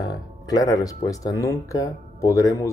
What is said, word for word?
clara respuesta. Nunca podremos